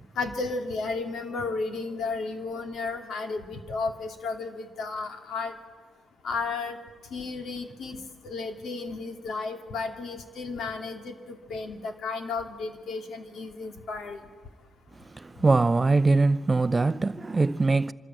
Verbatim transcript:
Absolutely. I remember reading the Revonier had a bit of a struggle with the art, arthritis lately in his life, but he still managed to paint. The kind of dedication is inspiring. Wow, I didn't know that. It makes